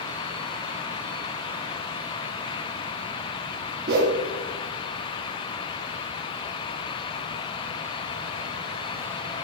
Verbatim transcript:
(no speech)